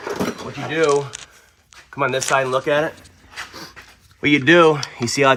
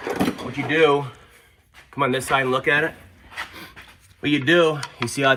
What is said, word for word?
what you do, come on this side and look at it. What you do, you see how